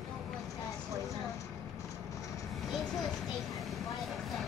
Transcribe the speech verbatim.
Don't like that poison. Into the steak. Why is that?